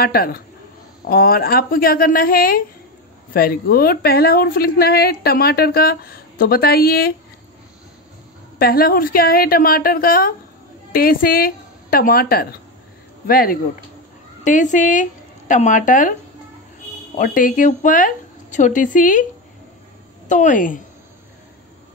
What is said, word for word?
टमाटर। और आपको क्या करना है, वेरी गुड, पहला हुर्फ लिखना है टमाटर का। तो बताइए पहला हुर्फ क्या है टमाटर का? टे से टमाटर, वेरी गुड, टे से टमाटर। और टे के ऊपर छोटी सी तोय,